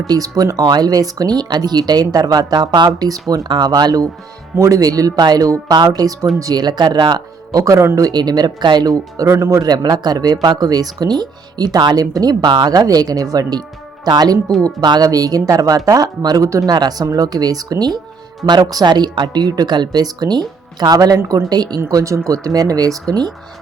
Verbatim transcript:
Tea spoon oil వేసుకుని అది heat అయిన తర్వాత పావు టీ స్పూన్ ఆవాలు, మూడు వెల్లుల్లిపాయలు, పావు టీ స్పూన్ జీలకర్ర, ఒక రెండు ఎండుమిరపకాయలు, రెండు మూడు రెమ్మల కరివేపాకు వేసుకుని ఈ తాలింపుని బాగా వేగనివ్వండి. తాలింపు బాగా వేగిన తర్వాత మరుగుతున్న రసంలోకి వేసుకుని మరొకసారి అటు ఇటు కలిపేసుకుని కావాలనుకుంటే ఇంకొంచెం కొత్తిమీరని వేసుకుని